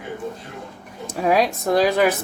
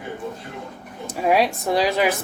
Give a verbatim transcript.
All right, so there's our